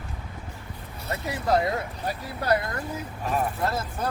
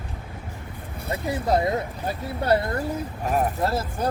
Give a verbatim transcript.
I came by. I came by early. Uh-huh. Right at seven.